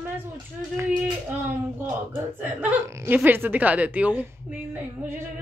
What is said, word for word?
मैं सोच रही हूँ जो ये गॉगल्स है ना, ये फिर से दिखा देती हूँ। नहीं नहीं मुझे